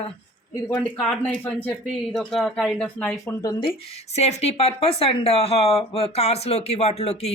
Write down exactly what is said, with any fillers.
ఇదిగోండి card knife అని చెప్పి ఇది ఒక కైండ్ ఆఫ్ నైఫ్ ఉంటుంది, సేఫ్టీ పర్పస్ అండ్ కార్స్లోకి వాటిలోకి